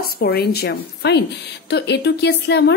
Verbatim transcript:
স্পৰেঞ্জিয়াম fine. তো এইটো কি আছিলে আমাৰ